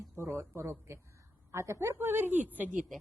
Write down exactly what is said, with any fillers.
Поробки. А тепер поверніться, діти.